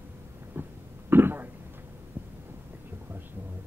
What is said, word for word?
Sorry. Your question was?